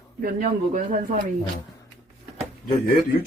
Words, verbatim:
몇 년 묵은 산삼인가. 어. 이제 얘도 일